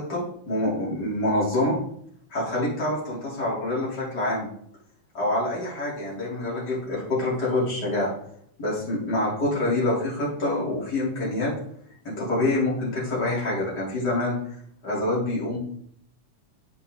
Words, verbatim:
خطة مم- منظمة هتخليك تعرف تنتصر على الغوريلا بشكل عام، أو على أي حاجة. يعني دايما يقول لك الكترة بتغلب الشجاعة، بس مع الكترة دي لو في خطة وفي إمكانيات أنت طبيعي ممكن تكسب أي حاجة. ده كان في زمان غزوات بيقوم